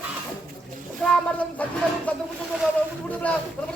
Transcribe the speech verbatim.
காமரம் சத்திரம் சத்தம்